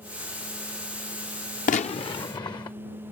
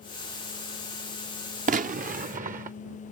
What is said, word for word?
(no speech)